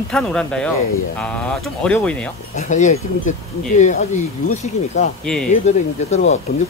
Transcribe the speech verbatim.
탄오란다요? 예, 예. 아, 좀 어려 보이네요? 예, 지금 이제, 이제 예. 아직 육어 시기니까 예. 얘들은 이제 들어가 건육